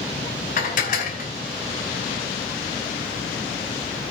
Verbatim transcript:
(no speech)